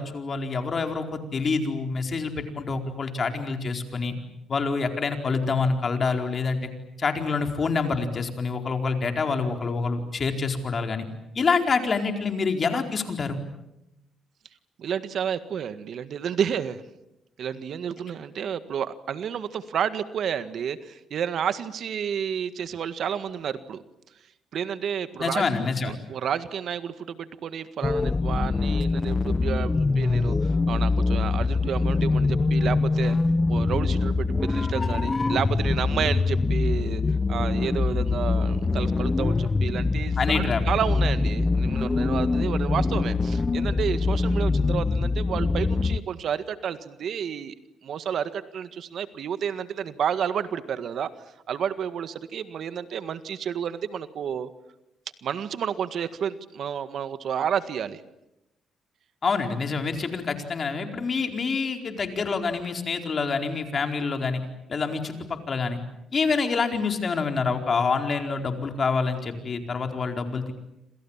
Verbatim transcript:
చ్చు వాళ్ళు ఎవరో ఎవరో కూడా తెలీదు. మెసేజ్‌లు పెట్టుకుంటూ ఒకళ్ళకొకళ్ళు చాటింగ్‌లు చేసుకొని, వాళ్ళు ఎక్కడైనా కలుద్దామని కలడాలు, లేదంటే చాటింగ్‌లోనే ఫోను నంబర్‌లు ఇచ్చేసుకొని, ఒకళ్ళ ఒకళ్ళ డేటా వాళ్ళు ఒకళ్ళు ఒకళ్ళు షేర్ చేసుకోవడాలు గాని, ఇలాంటి ఆటిలన్నిటిని మీరు ఎలా తీసుకుంటారు? ఇలాంటివి చాలా ఎక్కువే అండి. ఇలాంటివి ఏదంటే ఇలాంటివి ఏం జరుగుతున్నాయంటే ఇప్పుడు ఆన్‌లైన్‌లో మొత్తం ఫ్రాడ్‌లు ఎక్కువయ్యాయండి. ఏదైనా ఆశించి చేసేవాళ్ళు చాలా మందున్నారిప్పుడు. ఇప్పుడేందంటే ఇప్పుడు రాజ నిజమేనండి. నిజమే. ఒక రాజకీయ నాయకుడి ఫోటో పెట్టుకొని ఫలానా నేను వాడిని నన్ను ఎప్పుడు పి ఆహ్, పి నేను ఆహ్, నాకు కొంచెం అర్జెంట్‌గా అమౌంట్ ఇవ్వమని చెప్పి, లేపోతే ఓ రౌడీ షీటర్ పెట్టి బెదిరించడం గాని, లేపోతే నేను అమ్మాయని చెప్పి ఆహ్, ఏదో విధంగా కలిసి కలుద్దామని చెప్పి ఇలాంటి హనీ ఫ్రాడ్‌లు ట్రాప్. చాలా ఉన్నాయండి. నేను నేను అది అది వాస్తవమే. ఏందంటే ఈ సోషల్ మీడియా వచ్చిన తర్వాత ఏందంటే వాళ్ళు పైనుంచి కొంచెం అరికట్టాల్సింది మోసాలు అరికట్టాలని చూస్తున్నా. ఇప్పుడు యువత ఏందంటే దానికి బాగా అలవాటు పడిపోయారు గదా! అలవాటు పడిపోయేసరికి మరేందంటే మంచి, చెడు అనేది మనకు మన నుంచి మనం కొంచెం ఎక్స్‌పీరియన్స్ మనం మనం కొంచెం ఆరా తీయాలి. అవునండి. నిజమే. మీరు చెప్పింది ఖచ్చితంగానే. ఇప్పుడు మీ మీ దగ్గరలో గాని, మీ స్నేహితుల్లో గాని, మీ ఫ్యామిలీల్లో గాని, లేదా మీ చుట్టుపక్కల గాని, ఏవైనా ఇలాంటి న్యూస్‌లేమైనా విన్నారా? ఒక ఆన్‌లైన్‌లో డబ్బులు కావాలని చెప్పి, తర్వాత వాళ్ళు డబ్బులు తీ